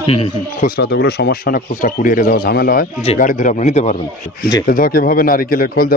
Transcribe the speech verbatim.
খুচরা তো সমস্যা না, খুচরা কুরিয়ারে যাওয়া ঝামেলা হয়, গাড়ি ধরে আপনি নিতে পারবেন। তো দেখো কিভাবে নারিকেলের খোল